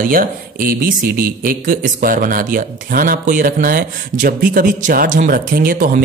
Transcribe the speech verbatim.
दिया A B C D, एक square बना दिया। ध्यान आपको ये रखना है, जब भी कभी चार्ज हम रखेंगे तो हमें